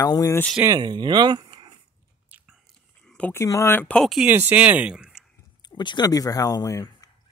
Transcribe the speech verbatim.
Halloween Insanity, you know? Pokemon, Pokey Insanity. What you gonna be for Halloween?